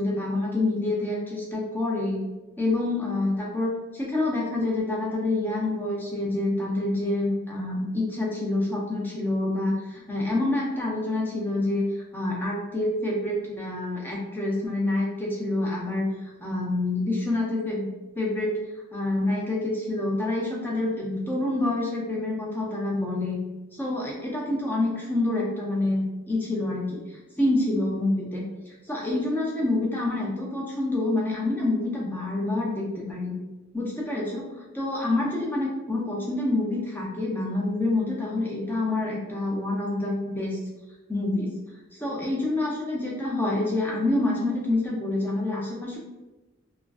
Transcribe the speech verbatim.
যে বাবা-মাকে মিলিয়ে দেয়ার চেষ্টা করে এবং আ তারপর সেখানেও দেখা যায় যে তারা তাদের ইয়াং বয়সে যে তাদের যে আ ইচ্ছা ছিল, স্বপ্ন ছিল বা আ এমনও একটা আলোচনা ছিল যে আ আরতির ফেভারিট আ অ্যাক্ট্রেস মানে নায়ক কে ছিল, আবার আম বিশ্বনাথের ফেভ ফেভারিট আ নায়িকা কে ছিল। তারা এইসব তাদের এ তরুণ বয়সের প্রেমের কথাও তারা বলে। সো এ এটাও কিন্তু অনেক সুন্দর একটা মানে ই ছিল আরকি, সিন ছিল মুভিতে। সো এইজন্য আসলে মুভিটা আমার এত পছন্দ, মানে আমি না মুভিটা বারবার দেখতে পারি। বুঝতে পেরেছো? তো আমার যদি মানে কোনো পছন্দের মুভি থাকে বাংলা মুভির মধ্যে, তাহলে এটা আমার একটা one of the best movies. So এইজন্য আসলে যেটা হয় যে আমিও মাঝে, মাঝে তুমি যেটা বললে যে আমাদের আশেপাশে